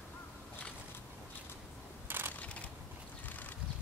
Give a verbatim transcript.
(no speech)